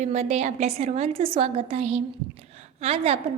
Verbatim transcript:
मध्ये आपल्या सर्वांचं स्वागत आहे. आज आपण